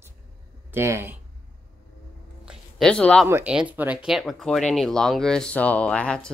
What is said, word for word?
Dang. There's a lot more ants, but I can't record any longer, so I have to